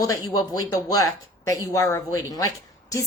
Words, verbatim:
that you avoid the work that you are avoiding. Like,